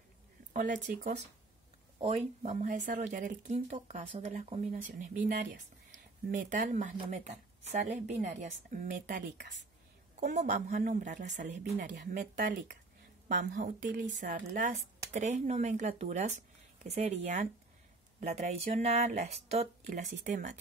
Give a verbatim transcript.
Hola chicos, hoy vamos a desarrollar el quinto caso de las combinaciones binarias, metal más no metal, sales binarias metálicas. ¿Cómo vamos a nombrar las sales binarias metálicas? Vamos a utilizar las tres nomenclaturas que serían la tradicional, la S T O T y la sistemática.